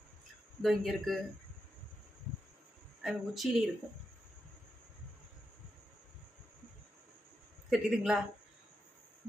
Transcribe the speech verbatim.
இதோ இங்கே இருக்குது, உச்சியிலே இருக்கும். தெரியுதுங்களா?